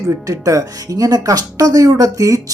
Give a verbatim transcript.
വിട്ടിട്ട് ഇങ്ങനെ കഷ്ടതയുടെ തീ